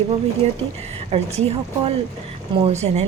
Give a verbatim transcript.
ভিডিঅ'টি আৰু যিসকল মোৰ চেনেল